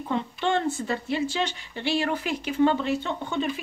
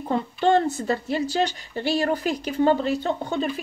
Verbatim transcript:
كون الطون صدر ديال الدجاج غيروا فيه كيف ما بغيتو، خذوا